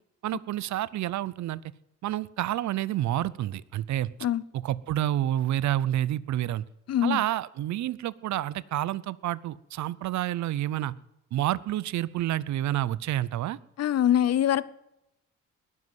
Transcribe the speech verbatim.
మనం కొన్నిసార్లు ఎలా ఉంటుందంటే, మనం కాలం అనేది మారుతుంది. అంటే ఆ! ఒకప్పుడు వేరే ఉండేది. ఇప్పుడు వేరే ఉంది. హ్మ్. అలా మీ ఇంట్లో కూడా అంటే కాలంతో పాటు సాంప్రదాయాల్లో ఏమైనా మార్పులు, చేర్పులు లాంటివి ఏమైనా వచ్చాయంటావా? ఆ! ఉన్నాయి. ఇదివరకు